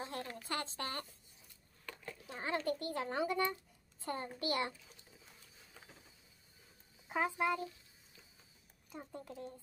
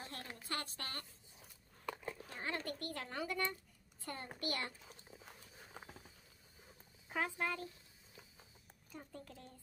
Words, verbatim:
Go ahead and attach that. Now, I don't think these are long enough to be a crossbody. I don't think it is.